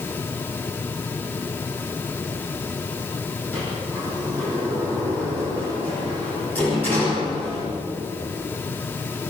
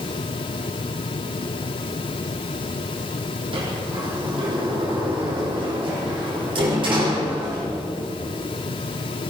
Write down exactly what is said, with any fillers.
(no speech)